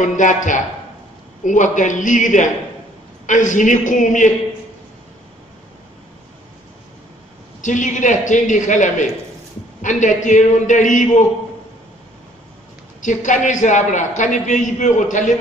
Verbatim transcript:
data waga ligda an zini kumye ti ligda tendi kalame anda teron daribo ti kanisa abra kanibe yibe o tale